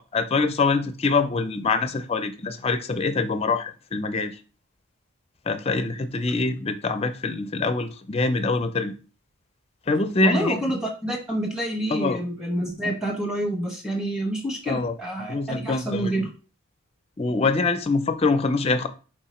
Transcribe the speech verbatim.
هتواجه صعوبة إن أنت تكيب أب وال- مع الناس اللي حواليك. الناس اللي حواليك سبقتك بمراحل في المجال، فهتلاقي الحتة دي إيه بتعباك في, ال- في الأول جامد أول ما ترجع. فبص والله هو يعني كل طريق دايما بتلاقي ليه اه المزايا بتاعته والعيوب، بس يعني مش مشكلة، اه آه، بروز اند يعني كونز أحسن زي من ما غيره. بيقولوا. و- وادينا لسه بنفكر وما خدناش اي خطوه.